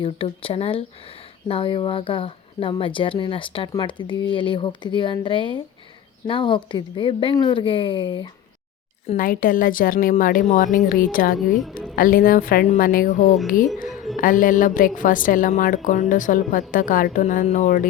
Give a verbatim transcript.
YouTube channel. ನಾವು ಇವಾಗ ನಮ್ಮ ಜರ್ನಿನ ಸ್ಟಾರ್ಟ್ ಮಾಡ್ತಿದ್ದೀವಿ. ಎಲ್ಲಿಗೆ ಹೋಗ್ತಿದ್ದೀವಿ ಅಂದರೆ ನಾವು ಹೋಗ್ತಿದ್ವಿ ಬೆಂಗಳೂರಿಗೆ. ನೈಟೆಲ್ಲ ಜರ್ನಿ ಮಾಡಿ ಮಾರ್ನಿಂಗ್ ರೀಚ್ ಆಗಿ ಅಲ್ಲಿಂದ ಫ್ರೆಂಡ್ ಮನೆಗೆ ಹೋಗಿ ಅಲ್ಲೆಲ್ಲ ಬ್ರೇಕ್ಫಾಸ್ಟ್ ಎಲ್ಲ ಮಾಡಿಕೊಂಡು ಸ್ವಲ್ಪ ಹೊತ್ತು ಕಾರ್ಟೂನನ್ನು ನೋಡಿ